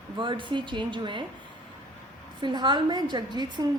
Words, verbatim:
Words ही change हुए हैं। फिलहाल मैं जगजीत सिंह